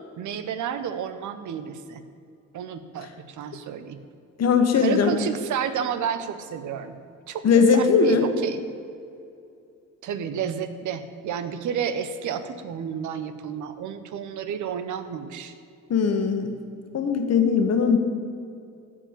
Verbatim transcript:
Meyveler de orman meyvesi. Onu da lütfen söyleyin. Ya bir şey diyeceğim. Karakolçuk sert ama ben çok seviyorum. Çok lezzetli mi? Değil, okey. Tabii lezzetli. Yani bir kere eski ata tohumundan yapılma. Onun tohumlarıyla oynanmamış. Hmm. Onu bir deneyeyim ben onu.